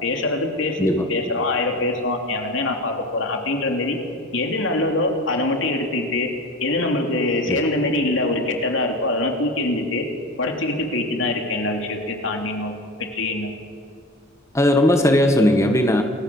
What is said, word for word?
பேசுறது பேசிட்டு பேசுறோம் ஆயிரம் பேசுவோம் எவனே நான் பார்க்க போறேன் அப்படின்ற மாதிரி எது நல்லதோ அதை மட்டும் எடுத்துக்கிட்டு எது நம்மளுக்கு சேர்ந்த மாதிரி இல்லை ஒரு கெட்டதா இருக்கோ அதெல்லாம் தூக்கி எறிஞ்சிட்டு உடச்சிக்கிட்டு போயிட்டு தான் இருக்கேன் எல்லா விஷயத்தையும் தாண்டினோம் வெற்றியணும். அது ரொம்ப சரியா சொன்னீங்க. எப்படின்னா